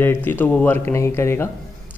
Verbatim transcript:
Directly तो वो work नहीं करेगा।